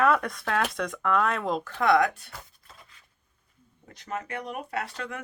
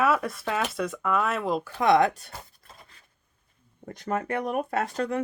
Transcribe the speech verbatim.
About as fast as I will cut, which might be a little faster than